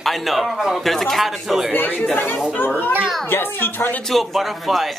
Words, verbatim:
I know. There's a caterpillar. Worried that it won't work? No. He, yes, he turned into a butterfly.